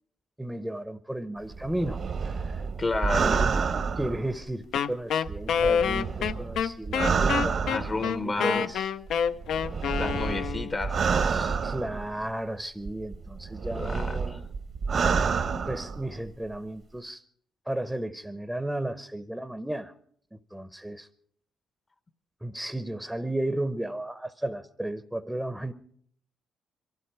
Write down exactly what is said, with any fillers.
y me llevaron por el mal camino. Claro. Quiere decir que conocí el traguito, conocí la, las rumbas, las noviecitas. Claro, sí, entonces ya, claro. Pues mis entrenamientos para selección eran a las seis de la mañana, entonces si yo salía y rumbeaba hasta las tres, cuatro de la mañana,